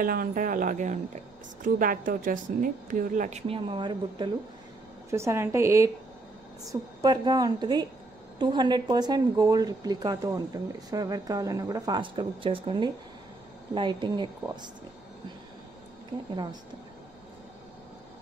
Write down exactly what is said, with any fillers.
ఎలా ఉంటాయి అలాగే ఉంటాయి. స్క్రూ బ్యాక్తో వచ్చేస్తుంది. ప్యూర్ లక్ష్మీ అమ్మవారి బుట్టలు చూసారంటే ఏ సూపర్గా ఉంటుంది. టూ హండ్రెడ్ పర్సెంట్ గోల్డ్ రిప్లికాతో ఉంటుంది. సో ఎవరు కావాలన్నా కూడా ఫాస్ట్గా బుక్ చేసుకోండి. లైటింగ్ ఎక్కువ వస్తుంది. ఓకే, ఇలా వస్తుంది.